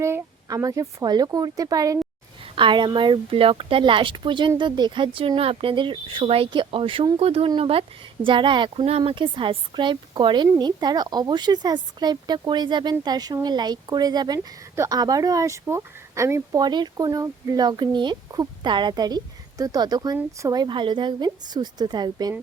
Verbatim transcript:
আমাকে ফলো করতে পারেন। আর আমার ব্লগটা লাস্ট পর্যন্ত দেখার জন্য আপনাদের সবাইকে অসংখ্য ধন্যবাদ। যারা এখনও আমাকে সাবস্ক্রাইব করেননি তারা অবশ্যই সাবস্ক্রাইবটা করে যাবেন, তার সঙ্গে লাইক করে যাবেন। তো আবারও আসবো আমি পরের কোনো ব্লগ নিয়ে খুব তাড়াতাড়ি। তো ততক্ষণ সবাই ভালো থাকবেন, সুস্থ থাকবেন।